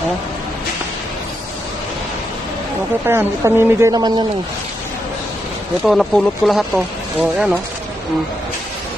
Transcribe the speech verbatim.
Oh. Okay pa yan, ipamimigay naman yan eh. Ito, napulot ko lahat to. Oh, yan oh. Mm.